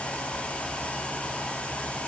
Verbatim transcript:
(no speech)